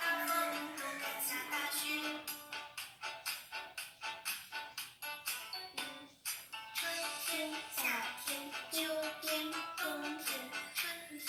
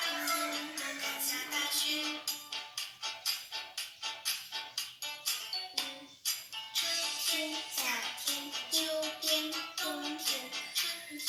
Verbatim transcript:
(no speech)